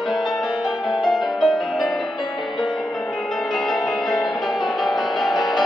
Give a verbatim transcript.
(no speech)